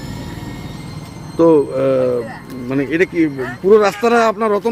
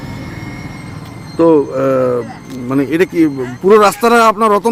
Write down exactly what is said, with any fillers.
তো মানে এটা কি পুরো রাস্তাটা আপনার রতন